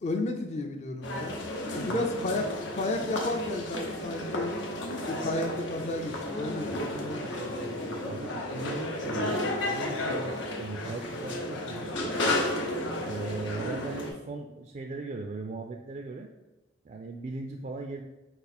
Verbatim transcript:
Ölmedi diye biliyorum. Yani. Biraz kayak, kayak yaparken kayak, kayakta kaza gitti. Son şeylere göre, böyle muhabbetlere göre yani bilinci falan yer,